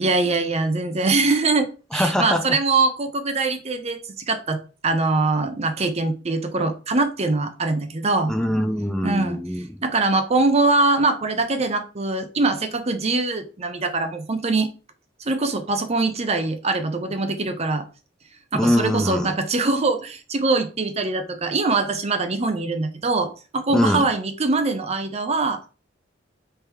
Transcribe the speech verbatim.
いやいやいや、全然まあ、それも広告代理店で培った、あのーまあ、経験っていうところかなっていうのはあるんだけうーど、うん。ん。だからまあ今後はまあこれだけでなく、今せっかく自由な身だからもう本当に、それこそパソコン一台あればどこでもできるから、なんうかそれこそなんん。か地方、地方行ってみたりだとか、今私まだ日本にいるんだけど、まあ、今後ハワイうん。に行くまでの間は、